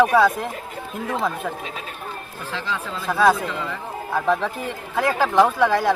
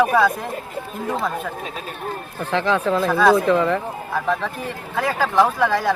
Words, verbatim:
আছে হিন্দু মানুষ আর কি শাখা আছে মানে হিন্দু হইতে পারে আর বাদ বাকি খালি একটা ব্লাউজ লাগাইলে